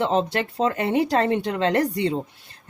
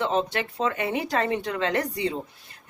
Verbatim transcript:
the object for any time interval is zero.